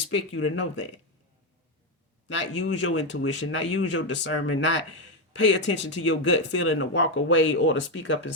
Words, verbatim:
expect you to know that. Not use your intuition, not use your discernment, not pay attention to your gut feeling to walk away or to speak up and